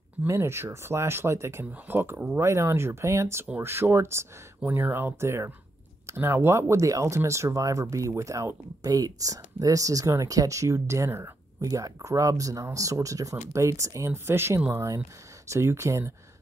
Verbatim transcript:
miniature flashlight that can hook right onto your pants or shorts when you're out there. Now, what would the ultimate survivor be without baits? This is going to catch you dinner. We got grubs and all sorts of different baits and fishing line, so you can